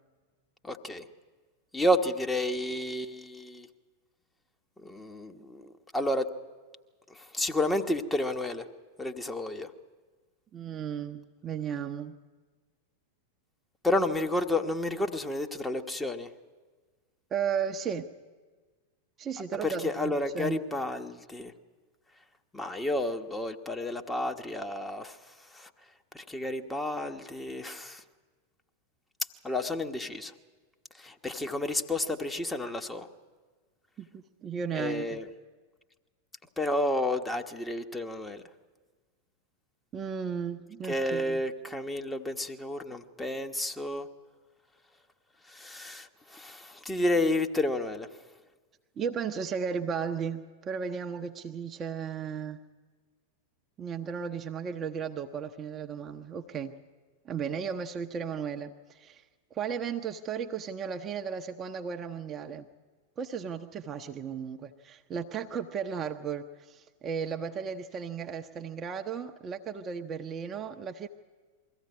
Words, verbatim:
Ok, io ti direi... mm, allora, sicuramente Vittorio Emanuele, re di Savoia. Mm, vediamo. Però non mi ricordo, non mi ricordo se me l'hai detto tra le opzioni. Eh, sì, sì, sì, te Ah, l'ho dato Perché tra le allora opzioni. Garibaldi, ma io ho il padre della patria, perché Garibaldi... Allora, sono indeciso, perché come risposta precisa non la so. Io neanche. Eh, Però dai, ti direi Vittorio Emanuele. Mm, ok. Che Camillo Benso di Cavour non penso. Ti direi Vittorio Emanuele. Io penso sia Garibaldi, però vediamo che ci dice. Niente, non lo dice, magari lo dirà dopo alla fine delle domande. Ok, va bene, io ho messo Vittorio Emanuele. Quale evento storico segnò la fine della seconda guerra mondiale? Queste sono tutte facili comunque. L'attacco a Pearl Harbor, eh, la battaglia di Stalin- eh, Stalingrado, la caduta di Berlino, la fine